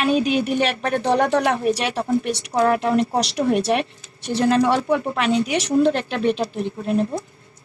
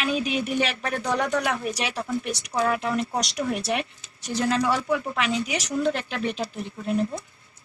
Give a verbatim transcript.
পানি দিয়ে দিলে একবারে দলা দলা হয়ে যায়, তখন পেস্ট করাটা অনেক কষ্ট হয়ে যায়। সেই জন্য আমি অল্প অল্প পানি দিয়ে সুন্দর একটা বেটার তৈরি করে নেব।